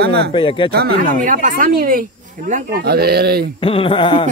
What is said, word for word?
Toma, toma, mira, pasame, ve, el blanco. A ver,